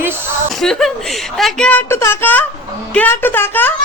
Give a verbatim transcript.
একে একটু তাকা, কে একটু তাকা।